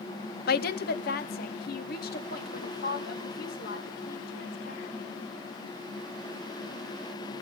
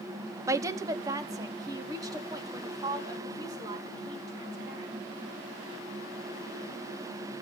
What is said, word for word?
By dint of advancing, he reached a point where the fog of the fuselage became transparent.